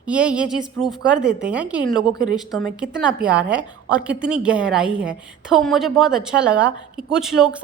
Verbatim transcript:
ये ये चीज़ प्रूव कर देते हैं कि इन लोगों के रिश्तों में कितना प्यार है और कितनी गहराई है। तो मुझे बहुत अच्छा लगा कि कुछ लोग